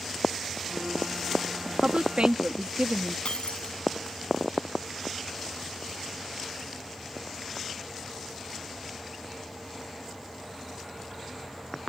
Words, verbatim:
Public banquet was given him.